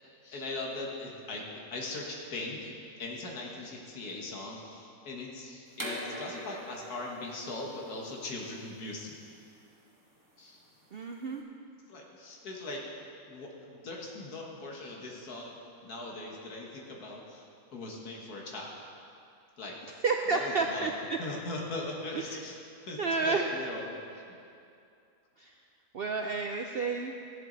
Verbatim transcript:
and I love that it, I I search Pink, and it's a nineteen sixty-eight song, and it's it's classified as R and B soul, but also children music. It's like it's like wha- there's no portion of this song nowadays that I think about who was made for a child. Like there is none. it's, it's like zero. Well, hey, they say